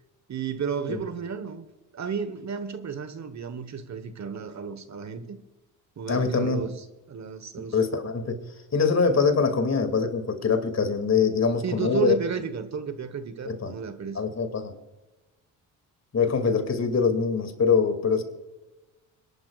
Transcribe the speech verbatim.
Y, pero sí, por lo general no. A mí me da mucha pereza, a veces me olvida mucho descalificar la- a, los, a la gente, o A mí calificar a también, los, a las, a el los... restaurante. Y no solo me pasa con la comida, me pasa con cualquier aplicación de, digamos, Sí, con todo, todo lo que Uber. pida calificar, todo lo que pida calificar, Epa, no le da a pereza. mí sí me pasa. Voy a confesar que soy de los mismos, pero, pero